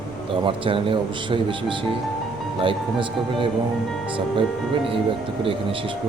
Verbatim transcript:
তো আমার চ্যানেলে অবশ্যই বেশি বেশি লাইক কমেন্টস করবেন এবং সাবস্ক্রাইব করবেন। এই ব্যক্ত করে এখানে শেষ